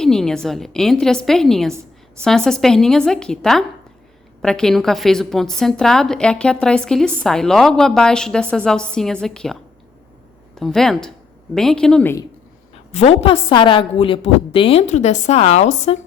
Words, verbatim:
perninhas, olha, entre as perninhas. São essas perninhas aqui, tá? Pra quem nunca fez o ponto centrado, é aqui atrás que ele sai, logo abaixo dessas alcinhas aqui, ó. Tão vendo? Bem aqui no meio. Vou passar a agulha por dentro dessa alça